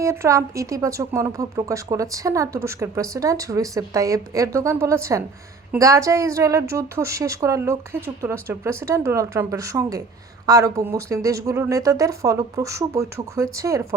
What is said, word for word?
Trump ইতিবাচক মনোভাব প্রকাশ করেছেন। আর তুরস্কের প্রেসিডেন্ট রিসেপ তাইয়েপ এরদোগান বলেছেন, গাজায় ইসরায়েলের যুদ্ধ শেষ করার লক্ষ্যে যুক্তরাষ্ট্রের প্রেসিডেন্ট ডোনাল্ড ট্রাম্পের সঙ্গে আরব ও মুসলিম দেশগুলোর নেতাদের ফলপ্রসূ বৈঠক হয়েছে। এর